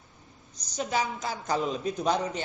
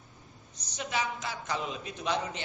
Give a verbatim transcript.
Sedangkan kalau lebih itu baru dia